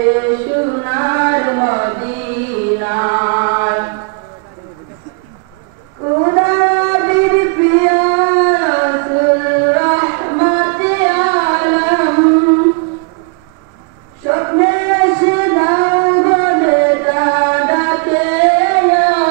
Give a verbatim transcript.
সোনার মদিনায় খোদার প্রিয় রাসূল রহমতে আলম স্বপ্নে